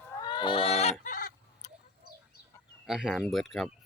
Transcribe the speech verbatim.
เพราะว่าอาหารเบิดครับ